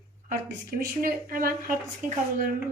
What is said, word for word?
hard diskimi. Şimdi hemen hard diskin kablolarını